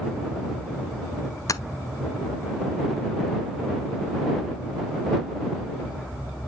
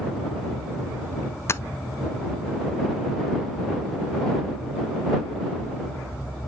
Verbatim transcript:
(no speech)